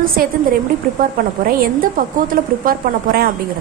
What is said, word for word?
சேர்த்து இந்த remedy prepare பண்ண போகிறேன், எந்த பக்குவத்தில் ப்ரிப்பேர் பண்ண போகிறேன் அப்படிங்கிறது